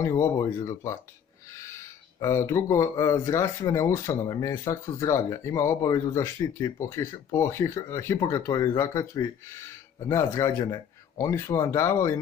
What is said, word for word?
u obavezi da plati. Drugo, zdravstvene ustanove, Ministarstvo zdravlja ima obavezu da štiti po Hipokratovoj zakletvi nas građane. Oni su nam davali